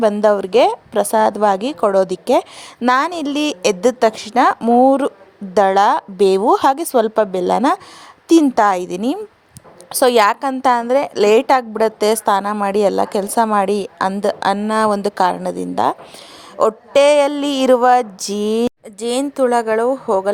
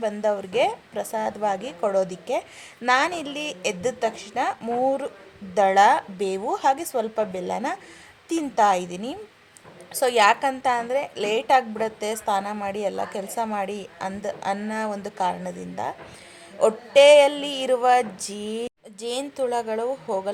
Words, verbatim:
ಬಂದವ್ರಿಗೆ ಪ್ರಸಾದವಾಗಿ ಕೊಡೋದಕ್ಕೆ. ನಾನಿಲ್ಲಿ ಎದ್ದ ತಕ್ಷಣ ಮೂರು ದಳ ಬೇವು ಹಾಗೆ ಸ್ವಲ್ಪ ಬೆಲ್ಲನ ತಿಂತಾ ಇದ್ದೀನಿ. ಸೊ ಯಾಕಂತ ಅಂದರೆ ಲೇಟ್ ಆಗಿಬಿಡುತ್ತೆ ಸ್ನಾನ ಮಾಡಿ ಎಲ್ಲ ಕೆಲಸ ಮಾಡಿ ಅಂದ ಅನ್ನೋ ಒಂದು ಕಾರಣದಿಂದ. ಹೊಟ್ಟೆಯಲ್ಲಿ ಇರುವ ಜೀ ಜೇನುತುಳಗಳು ಹೋಗಲ್ಲ